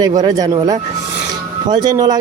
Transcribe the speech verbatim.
एक बार जानु होला फल चाहिँ नलाग